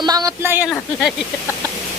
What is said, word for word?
Umangat na yan, nanay.